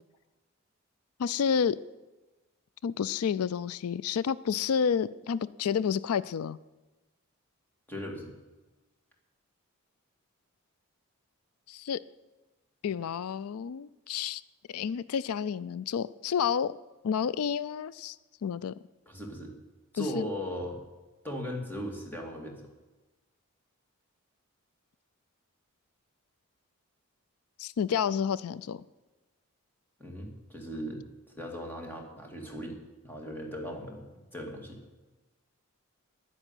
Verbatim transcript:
它是它不是一个东西，所以它不是它不绝对不是筷子了。绝对不是。是羽毛器，应该在家里能做，是毛毛衣吗？什么的？不是不是，不是做动物跟植物死掉会变什么？死掉之后才能做。嗯哼，就是死掉之后，然后你要拿去处理，然后就会得到的这个东西。